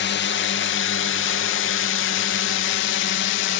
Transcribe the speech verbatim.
(no speech)